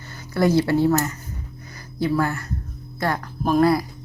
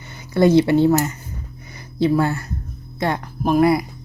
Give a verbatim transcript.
ก็เลยหยิบอันนี้มาหยิบมากะมองหน้า